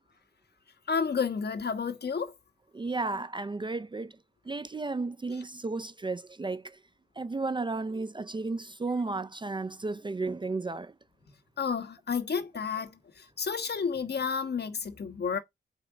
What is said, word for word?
I'm going good. How about you? Yeah, I'm good, but lately I'm feeling so stressed. Like everyone around me is achieving so much and I'm still figuring things out. Oh, I get that. Social media makes it work.